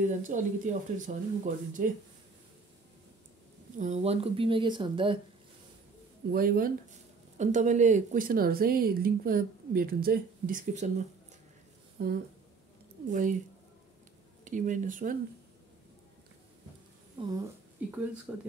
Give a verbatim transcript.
जान्छ अलिकति अप्ठ्यारो छ भने म गरिदिन्छु है वन को बी मा के छ भन्दा वाई वन अनि तपाईले क्वेशनहरु चाहिँ लिंकमा भेट्नुहुन्छ है डिस्क्रिप्सनमा Y T minus one equals कति